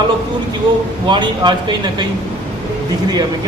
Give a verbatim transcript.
लोग की वो वाणी आज कहीं ना कहीं दिख रही है हमें।